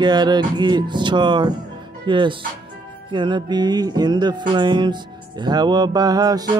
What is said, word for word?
Gotta get charred, yes, gonna be in the flames. How about how